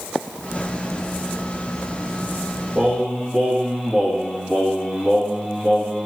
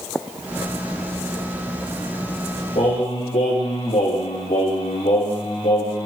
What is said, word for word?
Boom, boom, boom, boom, boom, boom.